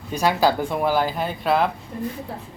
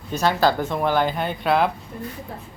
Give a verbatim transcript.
พี่ช่างตัดเป็นทรงอะไรให้ครับ